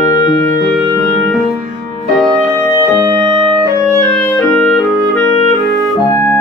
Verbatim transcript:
(no speech)